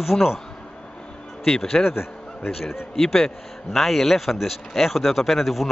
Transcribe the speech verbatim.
βουνό. Τι είπε, ξέρετε? Δεν ξέρετε. Είπε, να οι ελέφαντες έχονται από το απέναντι βουνό.